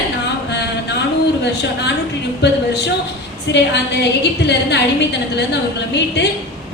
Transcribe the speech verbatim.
நானூறு வருஷம் நானூற்றி முப்பது வருஷம் சிறை அந்த எகிப்திலிருந்து அடிமைத்தனத்திலிருந்து அவங்களை மீட்டு